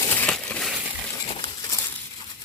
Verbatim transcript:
(no speech)